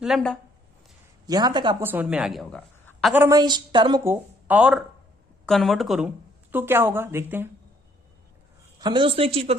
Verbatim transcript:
Lambda. यहां तक आपको समझ में आ गया होगा। अगर मैं इस टर्म को और कन्वर्ट करूं तो क्या होगा देखते हैं। हमें दोस्तों एक चीज पता